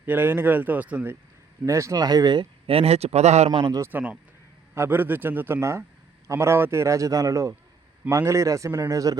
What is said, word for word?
ఈ లైన్గా వెళ్తే వస్తుంది. నేషనల్ హైవే ఎన్హెచ్ పదహారు మనం చూస్తున్నాం. అభివృద్ధి చెందుతున్న అమరావతి రాజధానిలో మంగళగిరి అసెంబ్లీ నియోజకవర్గం